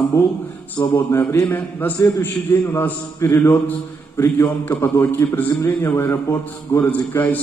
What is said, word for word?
Стамбул, свободное время. На следующий день у нас перелет в регион Каппадокии, приземление в аэропорт в городе Кайс.